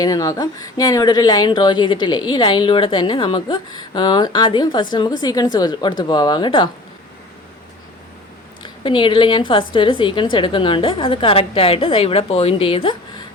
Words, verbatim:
ചെയ്യുന്നത് നോക്കാം. ഞാനിവിടെ ഒരു ലൈൻ ഡ്രോ ചെയ്തിട്ടില്ലേ, ഈ ലൈനിലൂടെ തന്നെ നമുക്ക് ആദ്യം ഫസ്റ്റ് നമുക്ക് സീക്വൻസ് കൊടുത്ത് പോവാം കേട്ടോ. ഇപ്പോൾ നീഡിൽ ഞാൻ ഫസ്റ്റ് ഒരു സീക്വൻസ് എടുക്കുന്നുണ്ട്. അത് കറക്റ്റായിട്ട് ഇവിടെ പോയിൻ്റ് ചെയ്ത്